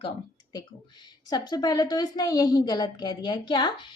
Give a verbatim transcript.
कम। देखो सबसे पहले तो इसने यही गलत कह दिया, क्या